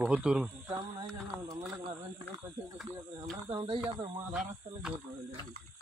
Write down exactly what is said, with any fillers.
बहुत दूर में काम नहीं जाना, हम लोग ना रन करते थे, हम तो हम नहीं जाते, वहां रास्ते में